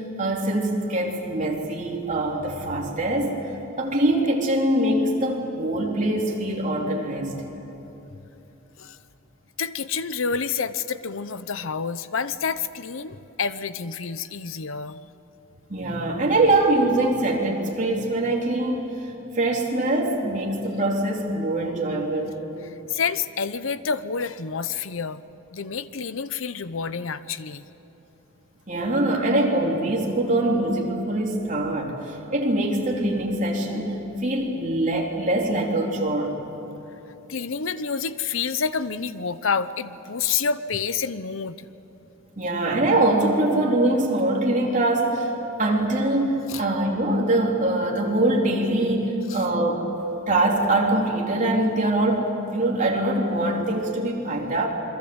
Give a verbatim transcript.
Uh, since it gets messy uh, the fastest, a clean kitchen makes the whole place feel organized. The kitchen really sets the tone of the house. Once that's clean, everything feels easier. Yeah, and I love using scented sprays when I clean. Fresh smells makes the process more enjoyable. Scents elevate the whole atmosphere. They make cleaning feel rewarding actually. Yeah, and I always put on music before I start. It makes the cleaning session feel le- less like a chore. Cleaning with music feels like a mini workout. It boosts your pace and mood. Yeah, and I also prefer doing small cleaning tasks until uh, you know the uh, the whole daily uh, tasks are completed and they are all, you know, I do not want things to be piled up.